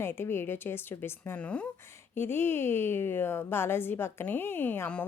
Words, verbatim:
అయితే వీడియో చేసి చూపిస్తున్నాను. ఇది బాలాజీ పక్కనే అమ్మ